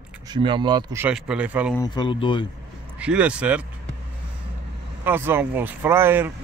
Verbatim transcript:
Și mi-am luat cu șaisprezece lei felul unu, felul doi și desert. Asta am fost fraier.